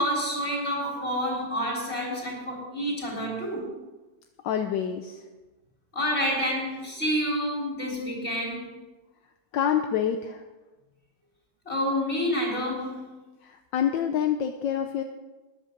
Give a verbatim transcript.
us showing up for ourselves and for each other too. Always. Alright then, see you this weekend. Can't wait. Oh, me neither. Until then, take care of your